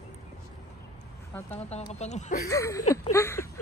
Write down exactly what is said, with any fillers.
Tanga-tanga ka pa naman.